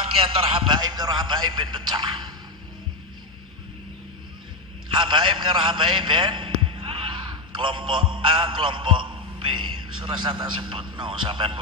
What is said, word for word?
keter habaib karo habaib ben pecah. Habaib karo habaib ben kelompok A, kelompok B. Surasa tak sebut no sampean